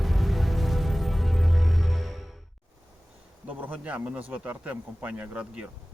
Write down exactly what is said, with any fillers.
Доброго дня, мене звати Артем, компанія Градгір.